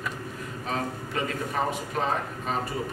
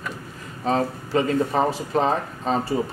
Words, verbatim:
Uh, plug in the power supply um, to a